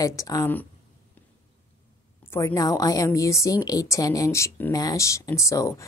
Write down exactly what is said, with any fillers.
But um, for now, I am using a ten inch mesh, and so